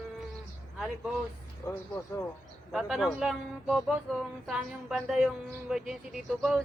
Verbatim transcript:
Ari boss. Oh, boss, oh. Tatanong lang po boss kung saan yung banda yung emergency dito boss.